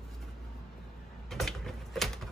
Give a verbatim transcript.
(no speech)